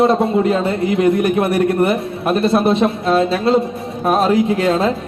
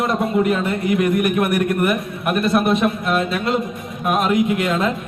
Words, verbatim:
ോടൊപ്പം കൂടിയാണ് ഈ വേദിയിലേക്ക് വന്നിരിക്കുന്നത്. അതിന്റെ സന്തോഷം ഞങ്ങളും അറിയിക്കുകയാണ്.